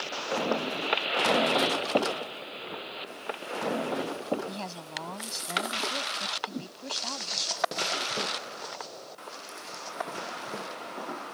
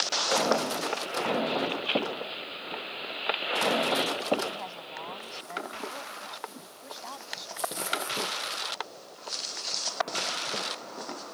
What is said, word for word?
has a long stem which can be pushed out.